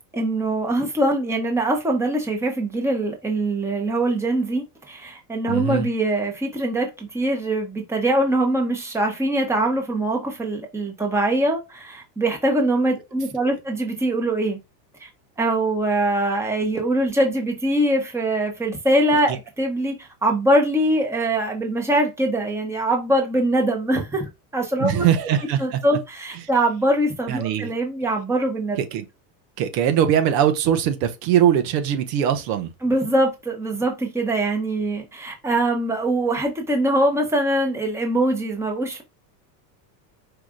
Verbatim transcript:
إنه أصلًا يعني أنا أصلًا ده اللي شايفاه في الجيل ال ال اللي هو الGen Z إن هُم اهم. بي في ترندات كتير بيتريقوا إن هُم مش عارفين يتعاملوا في المواقف ال الطبيعية، بيحتاجوا إن هُم يدخلوا يسألوا ChatGPT يقولوا إيه، أو يقولوا لChatGPT في في رسالة أكيد. اكتب لي عبّر لي آآ بالمشاعر كده، يعني عبّر بالندم عشان هُم مش نفسهم يعبّروا يستخدموا يعني كلام يعبّروا ك بالندم. ك ك كأنه بيعمل outsource لتفكيره لChatGPT أصلًا. بالضبط، بالضبط كده يعني آمم، وحتّة إن هو مثلًا الemojis ما بقوش